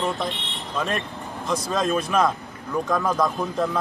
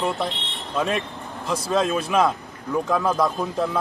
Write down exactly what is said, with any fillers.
होत आहे. अनेक फसव्या योजना लोकांना दाखवून त्यांना